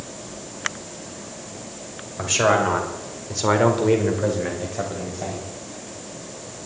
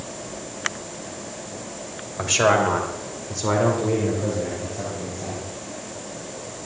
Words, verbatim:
I'm sure I'm not. And so I don't believe in imprisonment, except for the insane.